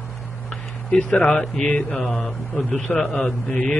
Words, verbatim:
इस तरह ये दूसरा ये